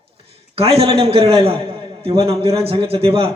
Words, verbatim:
काय झालं नेमकं रडायला? तेव्हा नामदेवरांनी सांगितलं, देवा